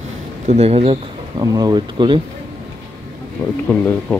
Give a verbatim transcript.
তো দেখা যাক, আমরা ওয়েট করি, ওয়েট করলে